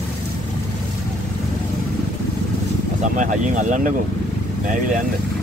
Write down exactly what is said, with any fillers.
සම්මයි හයියෙන් අල්ලන්නකෝ. නෑවිල යන්න.